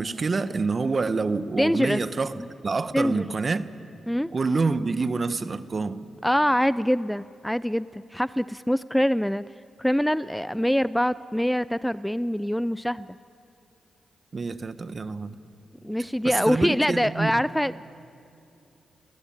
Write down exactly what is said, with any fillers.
المشكلة إن هو لو أغنية dangerous اترفعت لأكتر من dangerous قناة امم كلهم بيجيبوا نفس الأرقام. اه عادي جدا عادي جدا. حفلة سموث كريمنال كريمنال مية وتلاتة وأربعين مليون مشاهدة. مية وتلاتة يا نهار. ماشي دي بس وفي تقريبا لا ده كان عارفة